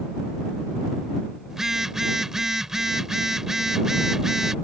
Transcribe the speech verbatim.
(no speech)